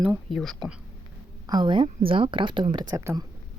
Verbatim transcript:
юшку. Але за крафтовим рецептом.